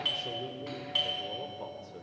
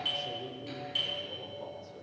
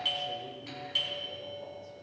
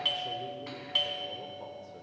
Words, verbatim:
absolutely the global culture.